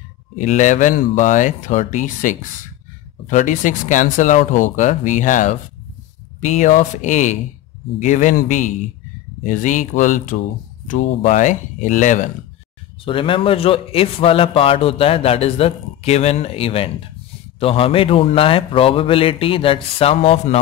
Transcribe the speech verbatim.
eleven by thirty-six. thirty-six cancel out होकर we have P of A given B is equal to two by eleven. So remember जो if वाला part होता है that is the given event. तो हमें ढूंढना है probability that sum of